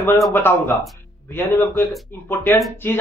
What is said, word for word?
मैं बताऊंगा। भैया ने आपको एक इम्पोर्टेंट चीज